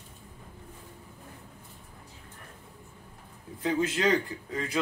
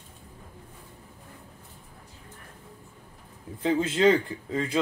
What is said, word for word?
If it was you who just